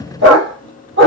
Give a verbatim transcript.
(no speech)